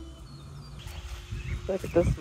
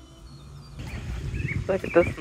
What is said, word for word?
Значит,